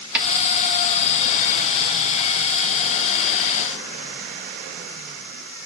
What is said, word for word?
(no speech)